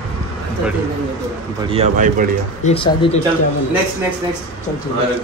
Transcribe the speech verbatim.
बढ़िया भाई बढ़िया। एक शादी के नेक्स्ट नेक्स्ट नेक्स्ट चल